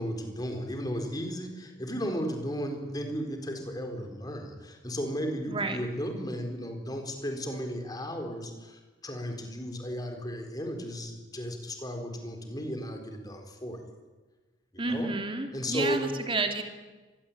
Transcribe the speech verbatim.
what you're doing. Even though it's easy, if you don't know what you're doing, then you, it takes forever to learn. And so maybe you right. can be a middleman, you know, don't spend so many hours trying to use A I to create images, just describe what you want to me and I'll get it done for you. You know? Mm-hmm. And so, yeah, that's a good idea.